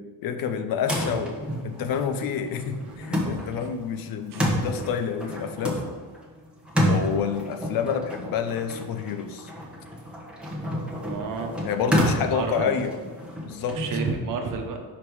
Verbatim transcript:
يركب المقشه و... انت فاهم هو في ايه؟ انت فاهم مش ده ستايل قوي في الافلام. هو الافلام انا بحبها اللي هي سوبر هيروز، اه هي برضه مش حاجه مارفل واقعيه بالظبط. شركة مارفل بقى